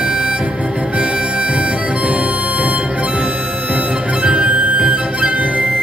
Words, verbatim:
(no speech)